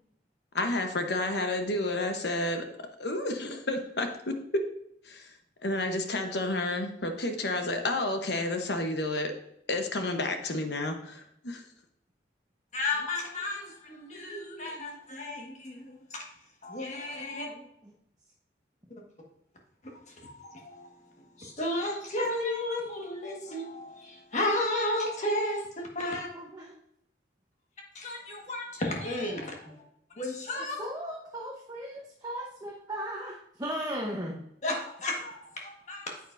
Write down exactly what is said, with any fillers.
I had forgot how to do it. I said, and then I just tapped on her her picture. I was like, oh, okay, that's how you do it. It's coming back to me now. Now my mind's renewed and I thank you. Yeah. So I'll tell you what will listen. I'll testify. Good you were to me. Mm. When so-called friends pass me by. Hmm.